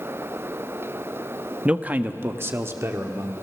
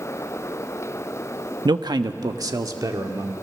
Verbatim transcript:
No kind of book sells better among them.